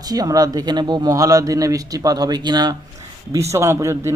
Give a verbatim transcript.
আমরা দেখে নেব মহালয়ার দিনে বৃষ্টিপাত হবে কিনা, বিশ্বকর্মা পুজোর দিন